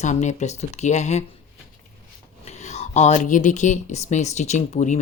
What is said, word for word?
सामने प्रस्तुत किया है। और ये देखिए इसमें स्टिचिंग पूरी